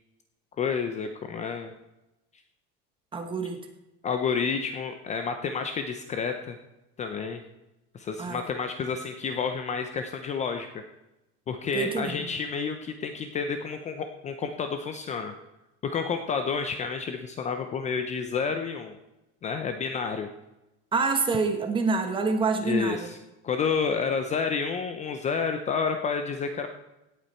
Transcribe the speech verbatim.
Coisa, como é? Algoritmo. Algoritmo, é, matemática discreta também. Essas Ah, matemáticas assim que envolvem mais questão de lógica. tô Porque a entendendo. gente meio que tem que entender como um com- um computador funciona. Porque um computador, antigamente, ele funcionava por meio de zero e um, né? É binário. Ah, eu sei, binário, a linguagem binária. Isso. Quando era zero e um, um zero e tal, era para dizer que era